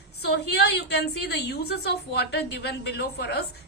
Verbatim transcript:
So here you can see the uses of water given below for us.